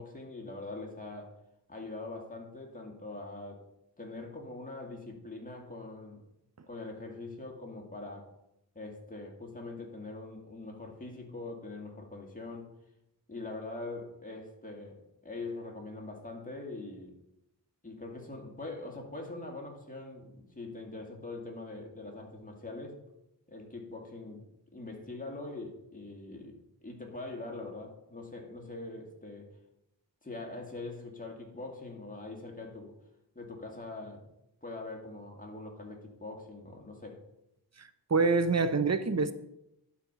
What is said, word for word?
boxing y la verdad les ha ayudado bastante tanto a tener como una disciplina con, con el ejercicio como para este, justamente tener un, un mejor físico, tener mejor condición y la verdad este, ellos lo recomiendan bastante y, y creo que es un, puede, o sea, puede ser una buena opción si te interesa todo el tema de, de las artes marciales, el kickboxing, investígalo y, y, y te puede ayudar, la verdad. No sé, no sé este, si, ha- si hayas escuchado el kickboxing o ahí cerca de tu, de tu casa puede haber como algún local de kickboxing o no sé. Pues mira, tendría que investigar.